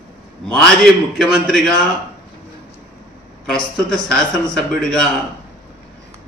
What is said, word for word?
మాజీ ముఖ్యమంత్రిగా ప్రస్తుత శాసనసభ్యుడిగా